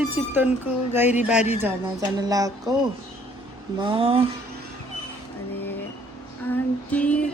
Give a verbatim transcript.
चितवनको गैरीबारी झर्ना जान लागेको म अनि आन्टी